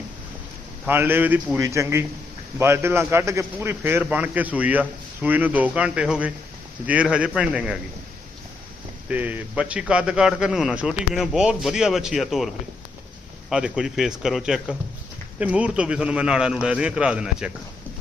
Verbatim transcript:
ਥਣ ਲੇਵੇ ਦੀ ਪੂਰੀ ਚੰਗੀ, ਬਾਲਟੀਲਾਂ ਕੱਢ ਕੇ ਪੂਰੀ ਫੇਰ ਬਣ ਕੇ ਸੂਈ ਆ। ਸੂਈ ਨੂੰ ਦੋ ਘੰਟੇ ਹੋ ਗਏ, ਜੇਰ ਹਜੇ ਪੈਂਡਿੰਗ ਹੈਗੀ। ਤੇ ਬੱਚੀ ਕੱਦ ਕਾਠ ਕਰਨੀ ਹੋਣਾ ਛੋਟੀ ਗਿਣੋ, ਬਹੁਤ ਵਧੀਆ ਬੱਚੀ ਆ ਧੋਰ ਵੀਰੇ। ਆ ਦੇਖੋ ਜੀ, ਫੇਸ ਕਰੋ ਚੈੱਕ, ਤੇ ਮੂਹਰ ਤੋਂ ਵੀ ਤੁਹਾਨੂੰ ਮੈਂ ਨਾੜਾ ਨੂੜਾ ਇਹਦੀਆਂ ਕਰਾ ਦੇਣਾ ਚੈੱਕ।